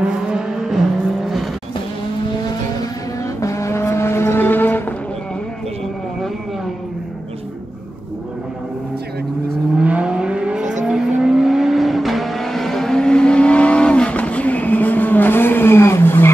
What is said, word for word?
(no speech)